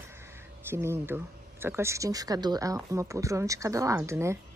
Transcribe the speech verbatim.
Que lindo. Só que eu acho que tinha que ficar do, uma poltrona de cada lado, né?